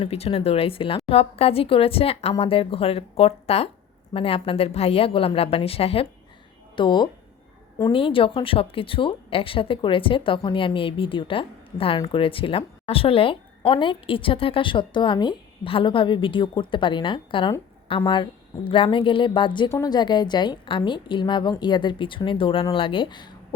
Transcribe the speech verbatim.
পিছনে দৌড়াইছিলাম। সব কাজই করেছে আমাদের ঘরের কর্তা, মানে আপনাদের ভাইয়া গোলাম রাব্বানী সাহেব। তো উনি যখন সব কিছু একসাথে করেছে তখনই আমি এই ভিডিওটা ধারণ করেছিলাম। আসলে অনেক ইচ্ছা থাকা সত্ত্বেও আমি ভালোভাবে ভিডিও করতে পারি না, কারণ আমার গ্রামে গেলে বা যে কোনো জায়গায় যাই আমি ইলমা এবং ইয়াদের পিছনে দৌড়ানো লাগে।